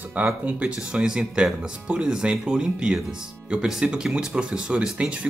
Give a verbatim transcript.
a competições internas, por exemplo, Olimpíadas. Eu percebo que muitos professores têm dificuldade